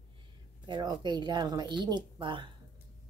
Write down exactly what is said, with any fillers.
Pero okay lang, mainit pa.